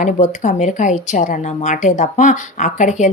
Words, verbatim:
అని బొత్తుకు అమెరికా ఇచ్చారన్న మాటే తప్ప అక్కడికి